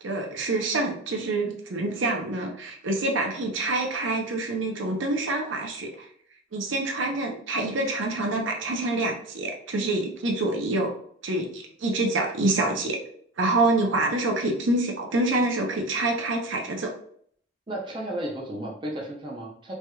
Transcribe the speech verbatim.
就是上就是怎么讲呢？有些吧可以拆开，就是那种登山滑雪，你先穿着它一个长长的把拆成两截，就是一左一右，就是一一只脚一小节。然后你滑的时候可以拼起来，登山的时候可以拆开踩着走。那拆下来以后怎么办？背在身上吗？拆